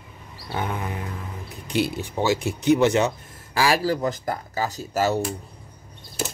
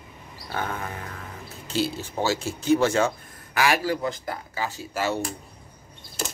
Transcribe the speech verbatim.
Ah, gigi, pokoknya gigi bos ya. Aku bos tak kasih tahu